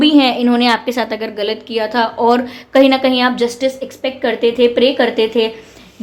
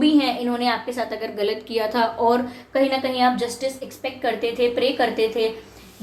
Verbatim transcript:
भी हैं, इन्होंने आपके साथ अगर गलत किया था और कहीं ना कहीं आप जस्टिस एक्सपेक्ट करते थे, प्रे करते थे,